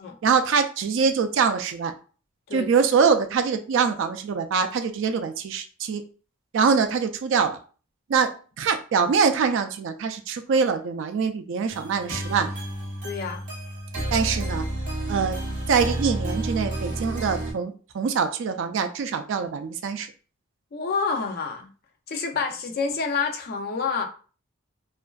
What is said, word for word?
然后他直接就降了十万，就是比如所有的他这个一样的房子是六百八，他就直接六百七十七，然后呢他就出掉了。那看表面看上去呢，他是吃亏了，对吗？因为比别人少卖了十万。对呀。但是呢，呃，在这一年之内，北京的同同小区的房价至少掉了百分之三十。哇，这是把时间线拉长了。